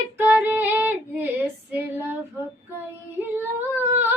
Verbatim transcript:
करे से लव कैलो